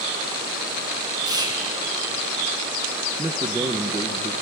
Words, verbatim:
Mister Dane gave the